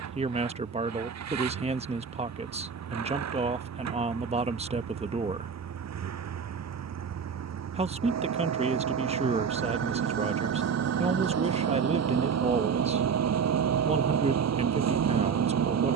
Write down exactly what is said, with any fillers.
Your master Bartle put his hands in his pockets and jumped off and on the bottom step of the door. "How sweet the country is, to be sure," sighed Missus Rogers. "I almost wish I lived in it always. One hundred and fifty pounds, or